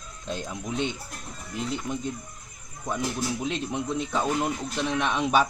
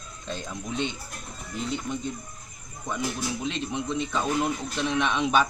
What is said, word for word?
Kay ang buli dili man gyud kuan mo kuning buli, di man guni kaunon og kanang naang bata